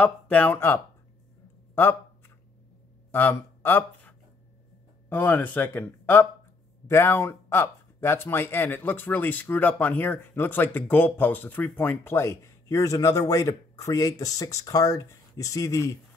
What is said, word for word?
Up, down, up. Up, um, up. Hold on a second. Up, down, up. That's my N. It looks really screwed up on here. It looks like the goalpost, the three-point play. Here's another way to create the six card. You see the